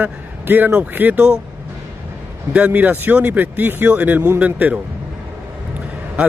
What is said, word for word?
que eran objeto de admiración y prestigio en el mundo entero.